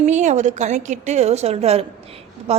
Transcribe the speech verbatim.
அவர் கணக்கிட்டு சொல்கிறாரு.